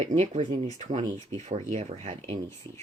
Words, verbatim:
But Nick was in his twenties before he ever had any seizures.